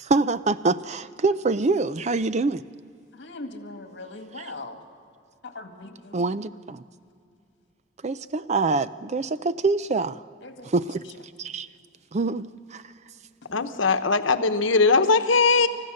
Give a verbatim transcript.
Good for you. How are you doing? I am doing really well. How are you doing? Wonderful. Praise God. There's a Katisha. There's a Katisha. I'm sorry. Like, I've been muted. I was like, hey.